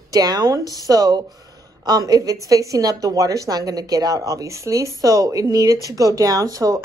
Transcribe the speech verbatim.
down. So um, if it's facing up, the water's not going to get out, obviously. So it needed to go down. So